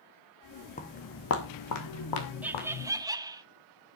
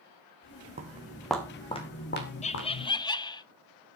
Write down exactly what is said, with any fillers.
(no speech)